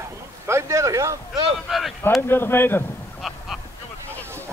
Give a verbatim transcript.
vijfendertig, ja? Ja, dat ben ik. vijfendertig meter.